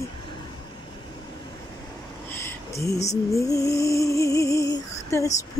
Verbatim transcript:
Dies nicht das